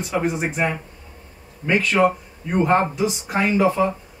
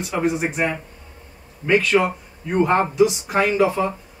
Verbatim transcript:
services exam, make sure you have this kind of a